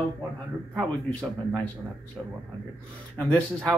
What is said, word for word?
one hundred. Probably do something nice on episode one hundred. And this is how